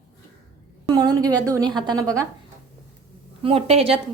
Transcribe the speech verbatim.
मळून घेऊया दोन्ही हाताने बघा. मोठे ह्याच्यात